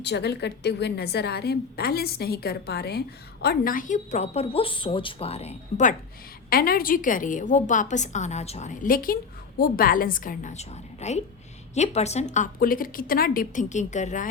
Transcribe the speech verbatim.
जगल करते हुए नज़र आ रहे हैं, बैलेंस नहीं कर पा रहे हैं और ना ही प्रॉपर वो सोच पा रहे हैं। बट एनर्जी कह रही है वो वापस आना चाह रहे हैं, लेकिन वो बैलेंस करना चाह रहे हैं, राइट। ये पर्सन आपको लेकर कितना डीप थिंकिंग कर रहा है,